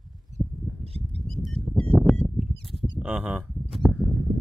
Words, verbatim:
Uh-huh.